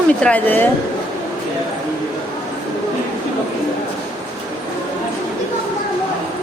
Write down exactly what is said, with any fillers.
மித்ரா இது